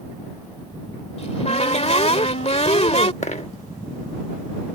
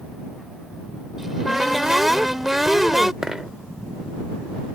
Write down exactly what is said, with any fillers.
(no speech)